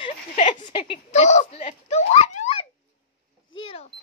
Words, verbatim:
Two, two, one, one, zero.